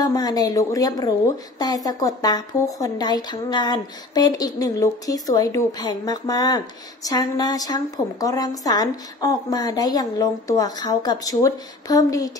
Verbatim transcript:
มาในลุคเรียบหรูแต่สะกดตาผู้คนได้ทั้งงานเป็นอีกหนึ่งลุคที่สวยดูแพงมากๆช่างหน้าช่างผมก็รังสรรค์ออกมาได้อย่างลงตัวเข้ากับชุดเพิ่มดีเท